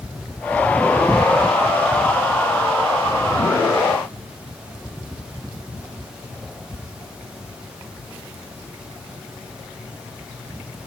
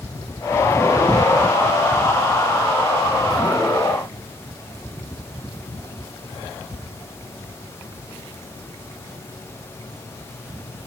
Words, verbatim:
(no speech)